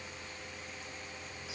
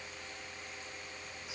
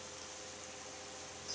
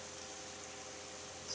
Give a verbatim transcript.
(no speech)